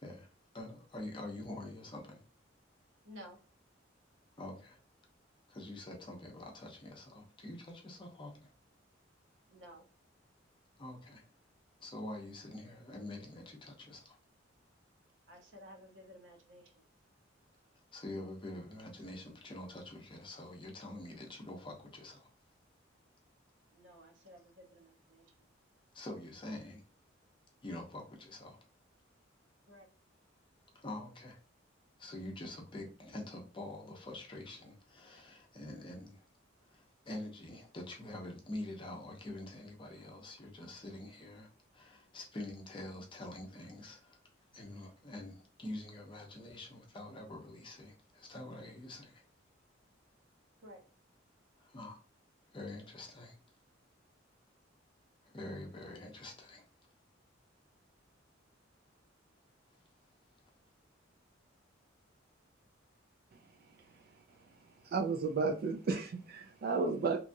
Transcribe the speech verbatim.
Yeah. Uh, are you are you horny or something? No. Okay. Because you said something about touching yourself. Do you touch yourself often? No. Okay. So why are you sitting here admitting that you touch yourself? I said I have a vivid imagination. So you have a vivid imagination, but you don't touch with yourself. So you're telling me that you don't fuck with yourself? No, I said I have a vivid imagination. So you're saying you don't fuck with yourself? Right. Oh, okay. So you're just a big pent-up ball of frustration and, and energy that you haven't meted out or given to anybody else. You're just sitting here spinning tales, telling things, and, and using your imagination without ever releasing. Is that what I hear you saying? Right. Oh, very interesting. Very, very interesting. I was about to, I was about